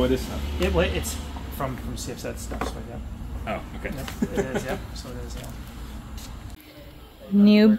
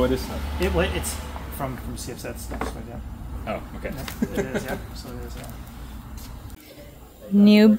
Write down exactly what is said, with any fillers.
What is that? It, it's from, from C F Z stuff, so yeah. Oh, okay. Yep, it is, yeah. So it is, yeah. New